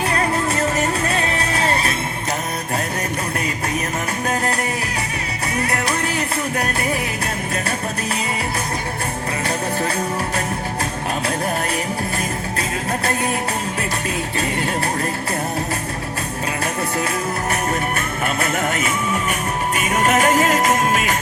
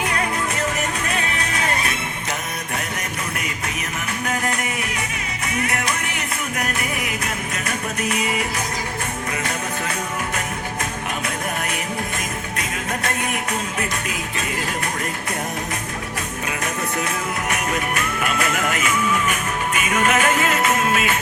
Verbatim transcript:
അമലായി തിരുനടയിൽ കുമ്പി